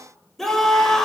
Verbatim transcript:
(no speech)